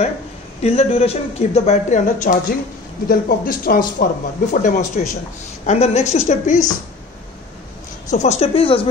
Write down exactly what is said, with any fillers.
till the duration keep the battery under charging with the help of this transformer before demonstration. And the next step is, so first step is as